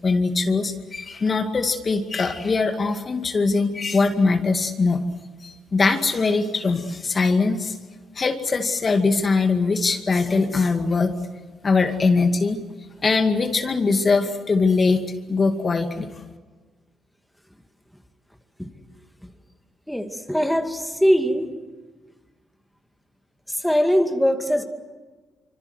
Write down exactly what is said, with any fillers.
When we choose not to speak, uh, we are often choosing what matters more. That's very true. Silence helps us uh, decide which battle are worth our energy and which one deserve to be let go quietly. Yes, I have seen silence works as